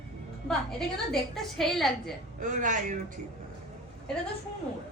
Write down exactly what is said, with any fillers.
বাহ, এটা কিন্তু দেখতে সেই লাগছে। ও রাই, ও ঠিক। এটা তো সুন্দর।